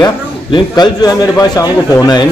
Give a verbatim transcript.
लेकिन कल जो है मेरे पास शाम को फ़ोन आया